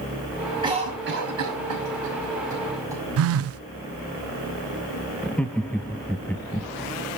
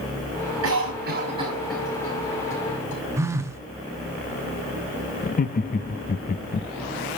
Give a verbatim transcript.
(no speech)